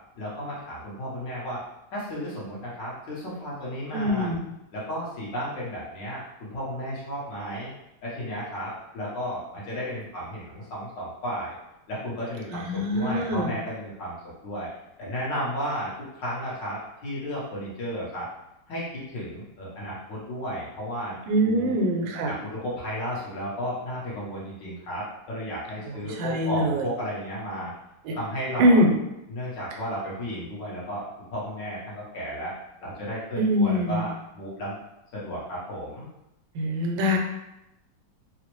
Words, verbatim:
แล้วก็มาถามคุณพ่อคุณแม่ว่าถ้าซื้อสมมุตินะครับซื้อโซฟาตัวนี้มาอืมแล้วก็สีบ้านเป็นแบบเนี้ยคุณพ่อคุณแม่ชอบไหมแล้วทีเนี้ยครับแล้วก็มันจะได้เป็นความเห็นทั้งสองสองฝ่ายแล้วคุณก็จะมีคอวามสุขด้วยพ่อแม่ก็จะมีความสุขด้วยแต่แนะนำว่าทุกครั้งนะครับที่เลือกเฟอร์นิเจอร์อะครับให้คิดถึงเอ่ออนาคตด้วยเพราะว่าอืดูมค่ะจากอุทกภัยล่าสุดแล้วก็น่าเป็นกังวลจริงๆครับก็เลยอยากให้ซื้อพใช่วกกล่เลองพยวกอะไรอย่างเงี้ยมาทำให้เราอืมอะเนื่องจากว่าเราเป็นผู้หญิงด้วยแล้วก็คุณพ่อคุณแม่ท่านก็แก่แล้วเราจะได้เคลื่อือนตัวแล้วก็มมูฟแล้วสะดวกครับผมอืมได้